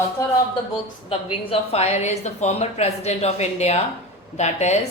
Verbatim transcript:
Author of the books The Wings of Fire is the former President of India, that is